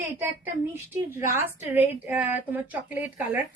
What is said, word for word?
এটা একটা মিষ্টি রাস্ট রেড তোমার চকলেট কালার,